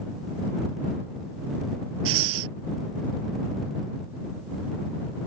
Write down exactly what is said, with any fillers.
(no speech)